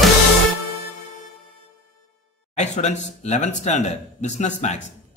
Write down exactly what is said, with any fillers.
Hi students, eleventh standard Business Maths